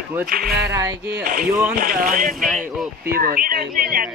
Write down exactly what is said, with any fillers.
Coaching आ रहा है कि यो ओपी बोलते हैं।